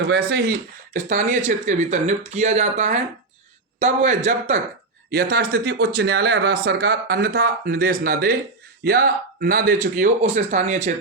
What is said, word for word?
वैसे ही स्थानीय क्षेत्र के भीतर नियुक्त किया जाता है, तब वह जब तक यथास्थिति उच्च न्यायालय राज्य सरकार अन्यथा निर्देश न दे या न दे चुकी हो उस स्थानीय क्षेत्र